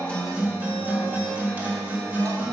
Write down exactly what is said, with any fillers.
(no speech)